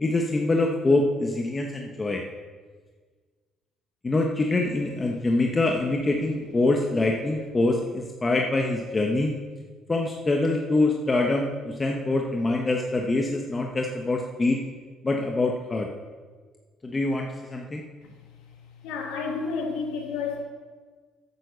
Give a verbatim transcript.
is a symbol of hope, resilience, and joy. You know, children in uh, Jamaica imitating Ford's lightning force inspired by his journey from struggle to stardom. Usain Bolt remind us the race is not just about speed but about heart. So, do you want to say something? Yeah, I do agree with your